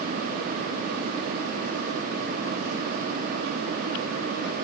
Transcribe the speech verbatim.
(no speech)